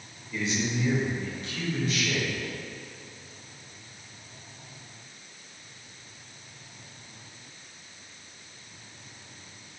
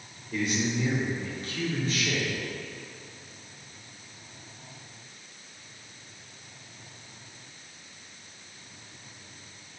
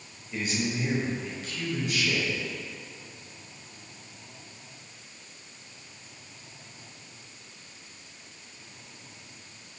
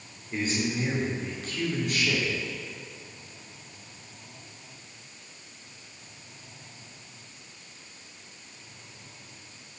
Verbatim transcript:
It is in merely a Cuban shape.